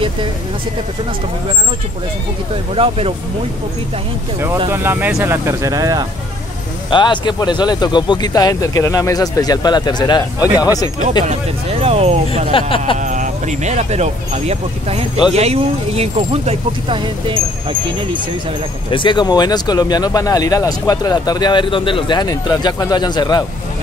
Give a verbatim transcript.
Siete, unas siete personas conmigo eran ocho, por eso un poquito demorado, pero muy poquita gente. Se votó en la mesa en la tercera edad. Ah, es que por eso le tocó poquita gente, que era una mesa especial para la tercera edad. Oiga, José. No, para la tercera o para la primera, pero había poquita gente. José. Y, hay un, y en conjunto hay poquita gente aquí en el Liceo Isabela Católica. Es que como buenos colombianos van a salir a las cuatro de la tarde a ver dónde los dejan entrar ya cuando hayan cerrado.